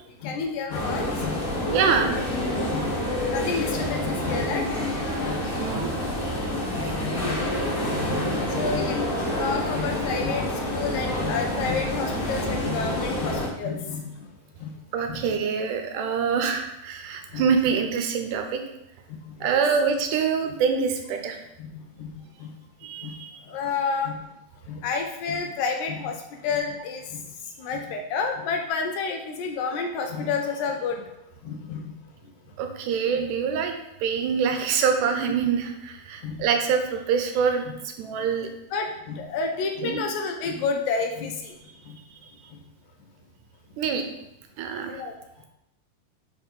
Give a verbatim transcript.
Can you hear my voice? Yeah. Nothing disturbance is there, right? So we can talk about private school and uh, private hospitals and government hospitals. Okay. Uh, maybe interesting topic. Uh, which do you think is better? Uh, I feel private hospital is much better, but one side if you see government hospitals also are good. Okay. Do you like paying lakhs of, I mean, lakhs of rupees for small? But uh, treatment also will be good there if you see. Maybe. Uh, Yeah.